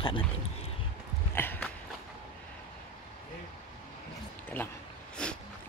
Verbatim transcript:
Buka natin. Ito lang.